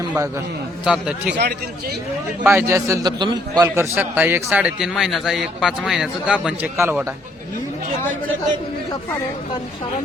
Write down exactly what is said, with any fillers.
चालतंय ठीक आहे. पाहिजे असेल तर तुम्ही कॉल करू शकता. एक साडेतीन महिन्याचा एक पाच महिन्याचं गाभणचे कालवड आहे.